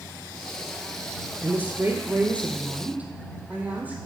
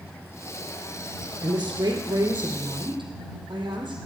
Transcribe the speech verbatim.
In this great rage of mine, I ask